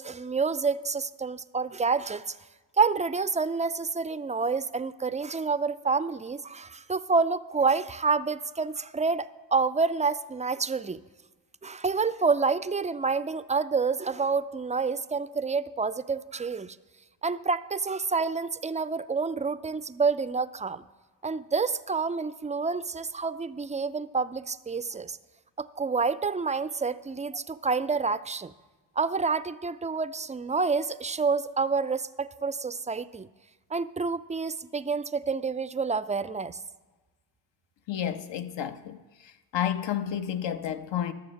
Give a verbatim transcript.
music systems, or gadgets can reduce unnecessary noise. Encouraging our families to follow quiet habits can spread awareness naturally. Even politely reminding others about noise can create positive change. And practicing silence in our own routines build inner calm. And this calm influences how we behave in public spaces. A quieter mindset leads to kinder action. Our attitude towards noise shows our respect for society. And true peace begins with individual awareness. Yes, exactly. I completely get that point.